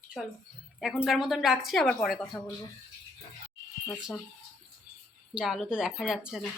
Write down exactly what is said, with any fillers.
চলো এখনকার মতন রাখছি, আবার পরে কথা বলবো। আচ্ছা, যা আলো তো দেখা যাচ্ছে না।